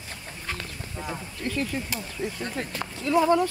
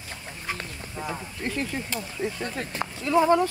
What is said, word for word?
Isi, isi, isi, isi. Iluha, Palos.